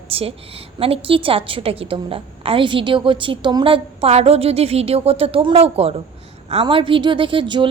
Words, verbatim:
হচ্ছে মানে কি চাচ্ছটা কি তোমরা? আমি ভিডিও করছি, তোমরা পারো যদি ভিডিও করতে তোমরাও করো, আমার ভিডিও দেখে জ্বলে